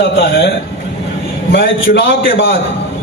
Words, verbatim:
जाता है। मैं चुनाव के बाद